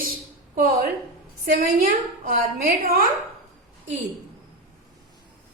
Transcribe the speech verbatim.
called Sevaiyan are made on Eid.